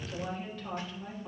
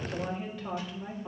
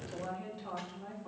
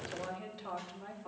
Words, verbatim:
Go ahead and talk to my